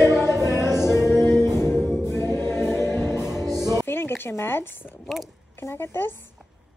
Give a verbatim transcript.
If you didn't get your meds, well, can I get this?